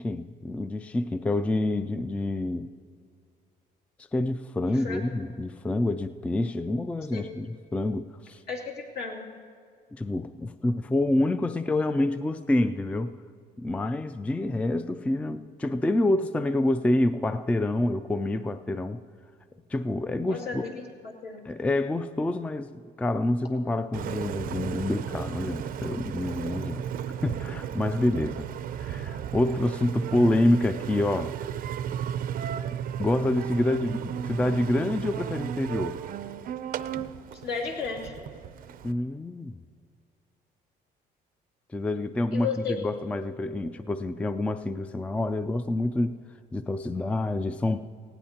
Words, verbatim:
Sim, o de chicken, que é o de, de, de- Acho que é de De frango, frango? hein? De frango, é de peixe, alguma coisa assim, acho que é Sim, de frango. acho que é de frango. Tipo, foi o único assim que eu realmente gostei, entendeu? Mas de resto, fiz. Tipo, teve outros também que eu gostei, o quarteirão, eu comi o quarteirão. Tipo, é Nossa, é uma gostoso, delícia bater. é gostoso, mas, cara, não se compara com o de, com o B K, não adianta. Eu não, não adianta. Mas beleza. Outro assunto polêmico aqui, ó. Gosta de cidade, cidade grande ou prefere interior? Cidade grande. Hum. Cidade, tem E alguma assim que você? você gosta mais, em- em- tipo assim, tem alguma assim que você fala, olha, eu gosto muito de tal cidade, São